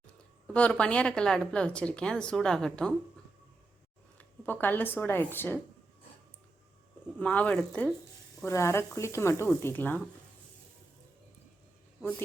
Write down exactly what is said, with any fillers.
இப்போ ஒரு பணியாரக்கல் அடுப்பில் வச்சுருக்கேன், அது சூடாகட்டும். இப்போது கல் சூடாயிடுச்சு. மாவு எடுத்து ஒரு அரை குழிக்கு மட்டும் ஊற்றிக்கலாம். ஊற்றி